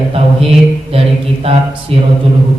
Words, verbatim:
Tauhid dari kitab Sirajul Huda.